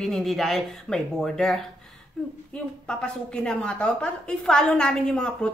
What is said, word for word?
hindi dahil may border. Yung papasukin na mga tao, i-follow namin yung mga